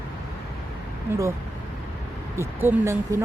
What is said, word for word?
ดูอีกกลุ่มหนึ่งพี่น้อง